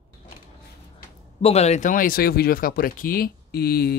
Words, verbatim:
Bom, galera, então é isso aí. O vídeo vai ficar por aqui. E